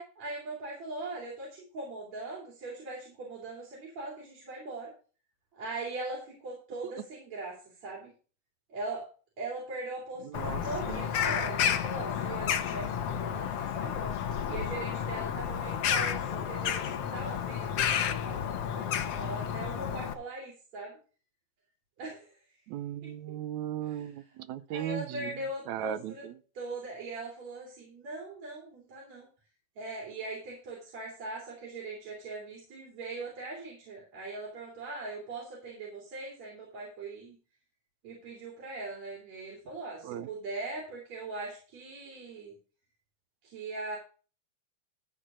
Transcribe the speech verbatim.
Aí o meu pai falou: Olha, eu tô te incomodando. Se eu estiver te incomodando, você me fala que a gente vai embora. Aí ela ficou toda sem graça, sabe? Ela, ela perdeu a postura todinha com ela. Ela falou que a gerente tava mandando ela embora. E a gerente dela tava meio falsa, que a gerente não tava vendo o que ela tava fazendo. Até o meu pai falar isso, sabe? Hum, Aí ela entendi, perdeu a cara, postura entendi. toda e ela falou assim: Não, não, não tá não. É, e aí tentou disfarçar, só que a gerente já tinha visto e veio até a gente. Aí ela perguntou: Ah, eu posso atender vocês? Aí meu pai foi e, e pediu pra ela, né? E aí ele falou: Ah, se Foi. puder, porque eu acho que, que a